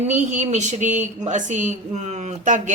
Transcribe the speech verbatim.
ਇੰਨੀ ਹੀ ਮਿਸ਼ਰੀ ਅਸੀਂ ਧਾਗੇ